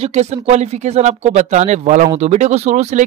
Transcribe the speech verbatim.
education qualification आपको बताने वाला हूं, तो वीडियो को शुरू से